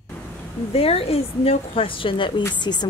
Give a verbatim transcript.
There is no question that we see some